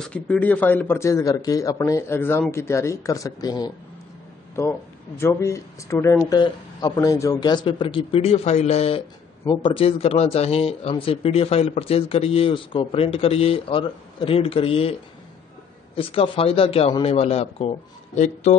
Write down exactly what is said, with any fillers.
उसकी PDF file purchase करके अपने एग्ज़ाम की तैयारी कर सकते हैं। तो जो भी स्टूडेंट अपने जो गैस पेपर की पीडीएफ फाइल है वो परचेज करना चाहें, हमसे पीडीएफ फाइल परचेज करिए, उसको प्रिंट करिए और रीड करिए। इसका फ़ायदा क्या होने वाला है आपको, एक तो